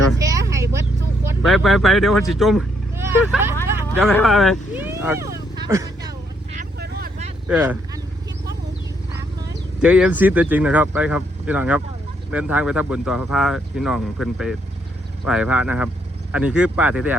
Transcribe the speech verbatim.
แพ้ให้เบิดทุกคนไปไปไปเดี๋ยวคนสิจมเดี๋ยวไปมาไปเออเจอเอ็มซีตัวจริงนะครับไปครับพี่น้องครับเดินทางไปทับบุญต่อพาพี่น้องเพิ่นไปไหว้พระนะครับอันนี้คือป้าแท้